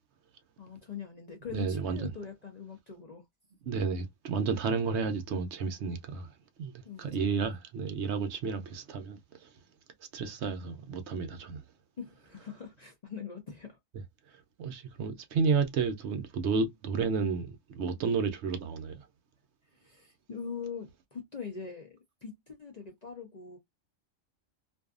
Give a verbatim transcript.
아 전혀 아닌데 그래도 네, 완전 취미는 또 약간 음악 쪽으로. 네네 완전 다른 걸 해야지 또 재밌으니까. 음, 가- 그쵸. 일, 네, 일하고 취미랑 비슷하면 스트레스 쌓여서 못합니다 저는. 맞는 것 같아요. 네. 혹시 그럼 스피닝 할 때도 뭐 노, 노래는 뭐 어떤 노래 주로 나오나요? 요 보통 이제 비트 되게 빠르고